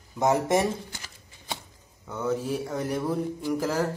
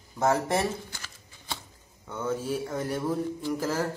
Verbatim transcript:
ball pen और ये available in colour